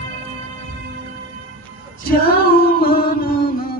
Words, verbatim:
Ciao.